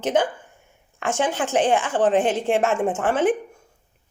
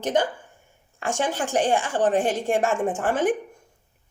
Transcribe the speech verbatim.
كده عشان هتلاقيها اوريها لك بعد ما اتعملت.